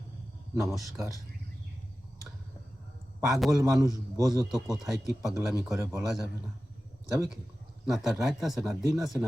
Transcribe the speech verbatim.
নমস্কার। পাগল মানুষ বোঝো তো কোথায় কি পাগলামি করে বলা যাবে না, যাবে কি না? তার রাত আছে না, দিন আছে না,